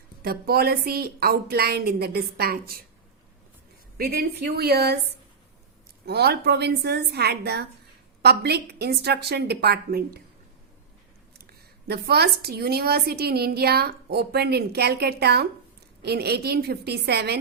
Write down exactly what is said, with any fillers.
the policy outlined in the dispatch. Within few years, all provinces had the Public Instruction Department. The first university in India opened in Calcutta in eighteen fifty-seven.